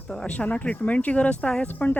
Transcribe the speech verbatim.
तर अशांना ट्रीटमेंटची गरज तर आहेच, पण